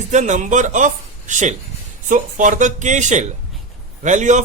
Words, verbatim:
the number of shell. So for the K shell, value of